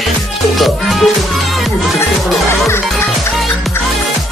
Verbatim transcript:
(no speech)